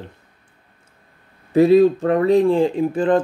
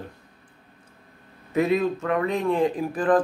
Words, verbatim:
Период правления императора